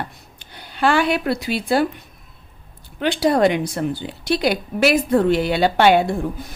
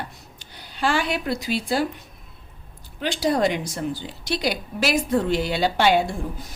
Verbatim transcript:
हा आहे पृथ्वीचं पृष्ठावरण समजूया, ठीक आहे. बेस धरूया, याला पाया धरू.